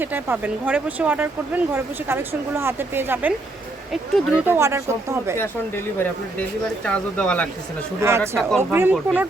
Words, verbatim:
সেটাই পাবেন। ঘরে বসে অর্ডার করবেন, ঘরে বসে কালেকশনগুলো হাতে পেয়ে যাবেন। একটু দ্রুত অর্ডার করতে হবে। ক্যাশ অন ডেলিভারি, আপনার ডেলিভারি চার্জও দেওয়া লাগতেছে না, শুধু অর্ডারটা কনফার্ম করবেন। কোনো